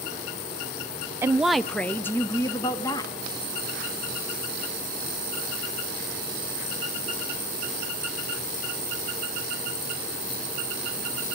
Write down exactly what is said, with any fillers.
And why, pray, do you grieve about that?